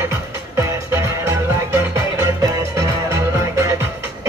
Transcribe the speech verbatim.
(no speech)